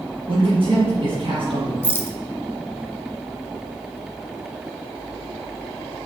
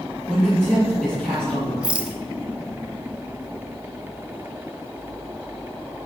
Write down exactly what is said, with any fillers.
When contempt is cast on the